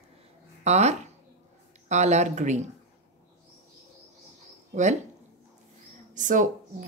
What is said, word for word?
or all are green? Well, so